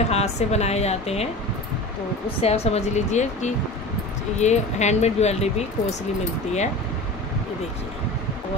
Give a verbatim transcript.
हाथ से बनाए जाते हैं, तो उससे आप समझ लीजिए कि ये हैंडमेड ज्वेलरी भी कॉस्टली मिलती है। ये देखिए